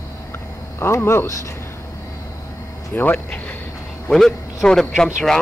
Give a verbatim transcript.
Almost. You know what? When it sort of jumps around